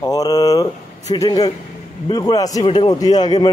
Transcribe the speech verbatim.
और फिटिंग का बिल्कुल ऐसी फिटिंग होती है आगे मैं